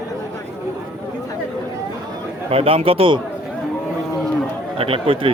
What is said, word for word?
ভাই দাম কত? এক লাখ পঁয়ত্রিশ।